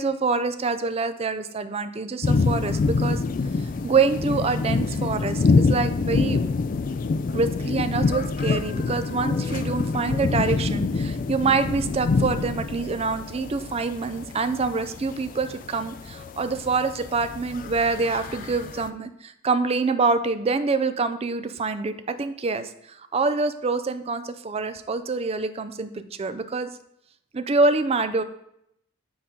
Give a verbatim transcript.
of forest as well as there are disadvantages of forest, because going through a dense forest is like very risky and also scary, because once you don't find the direction, you might be stuck for them at least around three to five months, and some rescue people should come, or the forest department where they have to give some complain about it, then they will come to you to find it. I think yes, all those pros and cons of forest also really comes in picture, because it really matter